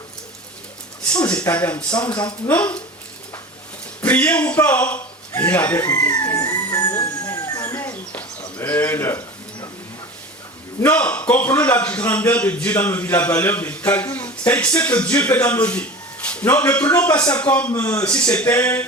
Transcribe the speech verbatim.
Sans état d'âme, sans âme, non. Priez ou pas, il est avec vous. Amen. Non, comprenons la grandeur de Dieu dans nos vies, la valeur de calme. C'est-à-dire ce que Dieu fait dans nos vies. Non, ne prenons pas ça comme euh, si c'était